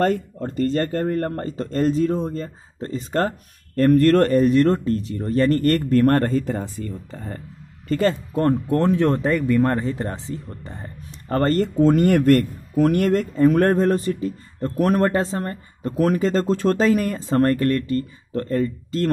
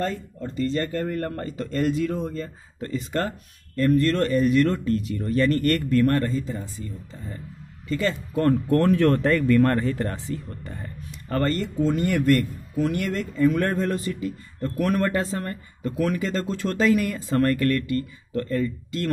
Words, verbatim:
लंबाई और त्रिज्या का भी लंबाई, तो एल जीरो हो गया। तो इसका M zero L zero T zero यानी एक बीमा रहित राशि होता है। ठीक है, कौन कोण जो होता है एक बीमा रहित राशि होता है। अब आइए कोणीय वेग। कोणीय वेग एंगुलर वेलोसिटी, तो कोण बटा समय, तो कोण के तो कुछ होता ही नहीं है, समय के लिए टी, तो एल टी